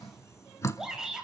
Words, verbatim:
(no speech)